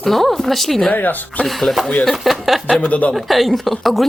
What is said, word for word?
No, na ślinę. Lejarz, przyklepujesz. Idziemy do domu. Hej, no. Ogólnie